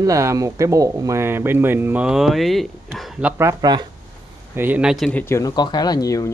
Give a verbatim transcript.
Là một cái bộ mà bên mình mới lắp ráp ra, thì hiện nay trên thị trường nó có khá là nhiều